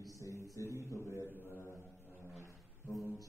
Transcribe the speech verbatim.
Si è inserito per uh, pronunciare